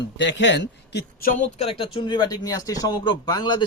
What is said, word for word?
দেখেন কি চমৎকার একটা চুনরি বাটিক নিয়ে আসছে সমগ্র বাংলাদেশ